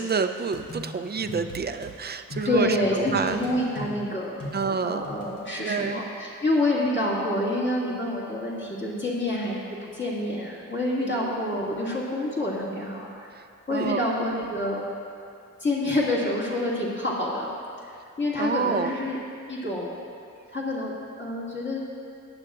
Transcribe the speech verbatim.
的不不同意的点，就如果是的对，我话很同意他那个，嗯，呃，是实话。是。因为我也遇到过，因为刚刚你问我这个问题，就是见面还是不见面，我也遇到过，我就说工作上面哈，我也遇到哦。过那个见面的时候说得挺好的，因为他可能这哦。是一种他可能，呃，觉得